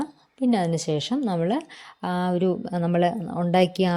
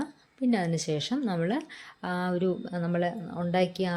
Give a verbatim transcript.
പിന്നെ അതിന് ശേഷം നമ്മൾ ആ ഒരു നമ്മൾ ഉണ്ടാക്കിയ